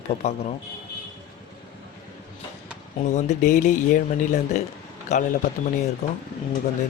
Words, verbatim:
இப்போ பார்க்குறோம். உங்களுக்கு வந்து டெய்லி ஏழு மணிலேருந்து காலையில் பத்து மணி இருக்கும். உங்களுக்கு வந்து